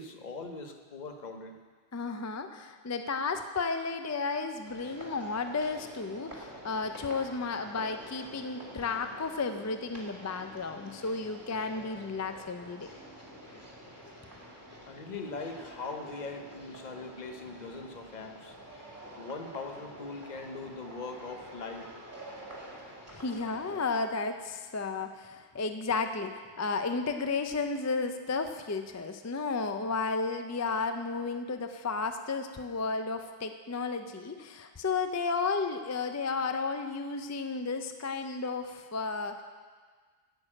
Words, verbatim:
is always overcrowded. Uh-huh. The task pilot A Is bring orders to uh, chose my, by keeping track of everything in the background, so you can be relaxed every day. I really like how A I tools are replacing dozens of apps. One powerful tool can do the work of life. Yeah, that's uh, exactly. Uh, integrations is the futures. No, while we are moving to the fastest world of technology, so they all uh, they are all using this kind of uh,